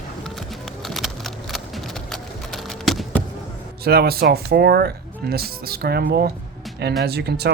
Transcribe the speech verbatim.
So that was solve four, and this is the scramble. And as you can tell,